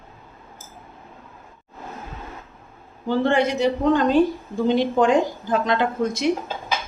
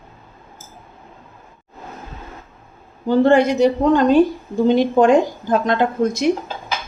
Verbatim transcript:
বন্ধুরা এই যে দেখুন আমি দু মিনিট পরে ঢাকনাটা খুলছি।